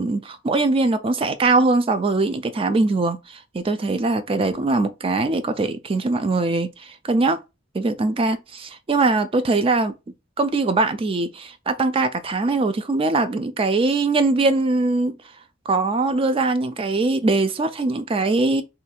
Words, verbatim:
mỗi nhân viên nó cũng sẽ cao hơn so với những cái tháng bình thường. Thì tôi thấy là cái đấy cũng là một cái để có thể khiến cho mọi người cân nhắc cái việc tăng ca. Nhưng mà tôi thấy là công ty của bạn thì đã tăng ca cả tháng này rồi, thì không biết là những cái nhân viên có đưa ra những cái đề xuất hay những cái